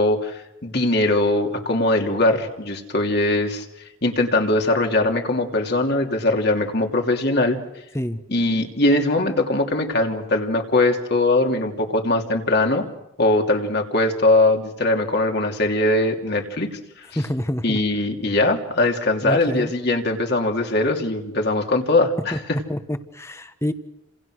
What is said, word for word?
dinero a como de lugar. Yo estoy es intentando desarrollarme como persona, desarrollarme como profesional Sí, y, y en ese momento como que me calmo. Tal vez me acuesto a dormir un poco más temprano o tal vez me acuesto a distraerme con alguna serie de Netflix y, y ya, a descansar. El día ok. siguiente empezamos de ceros y empezamos con toda. Y